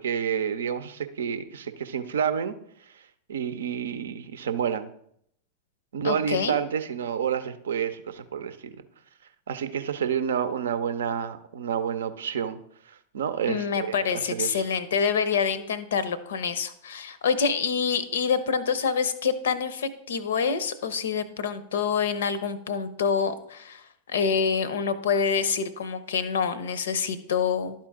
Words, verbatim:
que, digamos, hace que se, que se inflamen y, y- y se mueran. No al Ok. instante, sino horas después y cosas por el estilo. Así que esta sería una, una buena, una buena opción, ¿no? Me Este, parece hacer eso. excelente, debería de intentarlo con eso. Oye, y, y de pronto sabes qué tan efectivo es o si de pronto en algún punto eh, uno puede decir como que no, necesito